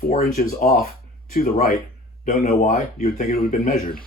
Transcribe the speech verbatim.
four inches off to the right. Don't know why. You would think it would have been measured.